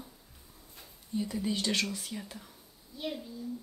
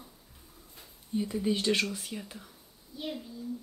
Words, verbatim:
E atât de aici de jos, iată. E vin.